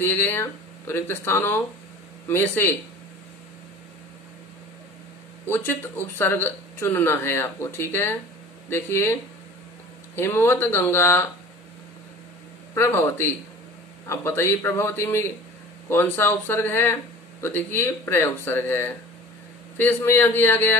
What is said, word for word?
दिए गए हैं तो रिक्त स्थानों में से उचित उपसर्ग चुनना है आपको। ठीक है, देखिए हिमवत गंगा प्रभवती, आप बताइए प्रभवती में कौन सा उपसर्ग है, तो देखिए प्र उपसर्ग है। फिर इसमें यह दिया गया